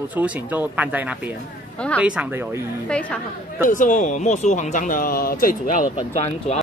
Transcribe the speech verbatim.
出行就办在那边，很好，非常的有意义，非常好。这是我们墨书黄章的最主要的本专主要。